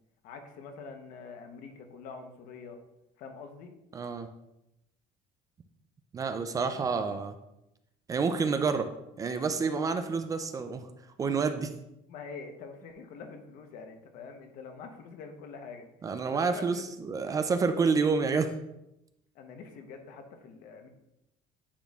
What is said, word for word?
عكس مثلا امريكا كلها عنصريه. فاهم قصدي؟ اه. لا بصراحة يعني ممكن نجرب يعني، بس يبقى معانا فلوس بس و... ونودي. ما هي انت الفكره كلها في الفلوس يعني، انت فاهم، انت لو معاك فلوس تعمل كل حاجه. انا لو معايا انا فلوس هسافر كل يوم يا جدع. انا نفسي بجد حتى في ال-